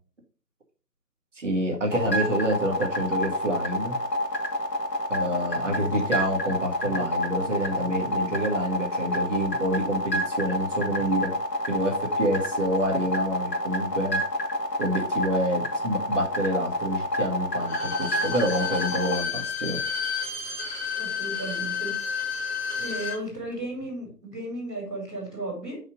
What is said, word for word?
Sì, anche se a me solitamente non piacciono i giochi offline, eh, anche se G T A ha un comparto online, però solitamente a me nei giochi online mi piacciono i giochi un po' di competizione, non so come dire, quindi o F P S o Arena, ma che comunque l'obiettivo è sb- battere l'altro, in G T A non tanto questo, però comunque è un gioco fantastico. Assolutamente. E oltre al gaming, gaming hai qualche altro hobby?